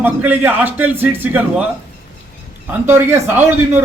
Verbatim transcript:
ಮಕ್ಕಳಿಗೆ hostel seat ಸಿಗಲ್ವಾ ಅಂತವರಿಗೆ ಸಾವಿರದ ಇನ್ನೂರು